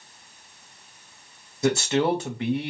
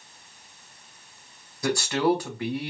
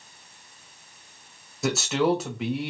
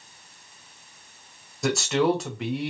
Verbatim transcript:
Is it still to be